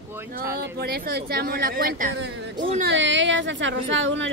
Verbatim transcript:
No, por eso echamos la cuenta. Uno de ellas salsa rosada, uno de